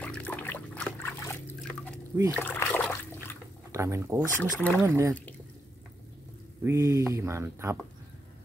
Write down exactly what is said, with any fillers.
Wih, Ultraman kosmos teman-teman, lihat. Wih, mantap.